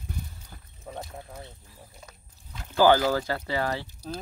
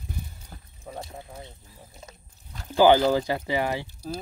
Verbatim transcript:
Con la tarra de no sé. Coi lo echaste ahí.